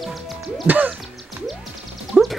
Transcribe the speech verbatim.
Boop.